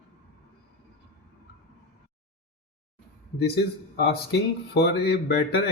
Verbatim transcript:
This is asking for a better